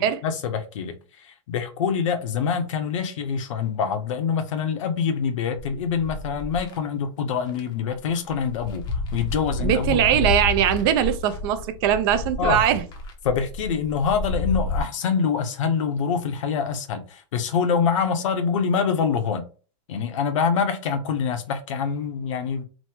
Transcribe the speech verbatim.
إرث. هسه بحكي لك، بيحكوا لي لا زمان كانوا ليش يعيشوا عند بعض؟ لأنه مثلا الأب يبني بيت، الابن مثلا ما يكون عنده القدرة إنه يبني بيت فيسكن عند أبوه ويتجوز عند بيت أبوه. العيلة يعني عندنا لسه في مصر الكلام ده عشان تبقى آه. عارف. فبحكي لي إنه هذا لأنه أحسن له وأسهل له وظروف الحياة أسهل، بس هو لو معاه مصاري بقول لي ما بيظلوا هون. يعني أنا ما بحكي عن كل الناس، بحكي عن يعني